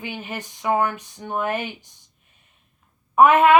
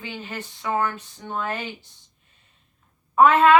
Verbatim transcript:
being his storm slates. I have